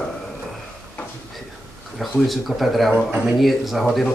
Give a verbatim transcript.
Рахується КП «Дерево», а мені за годину